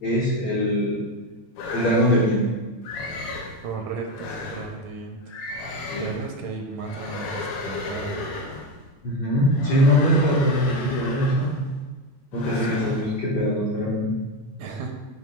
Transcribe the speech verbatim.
es el, el dragón de viento. Correcto, totalmente. Y además que ahí matan a este dragón. Ujú. Sí, no, no recuerdo mucho de eso. No te sigues a los que te dan los dragones.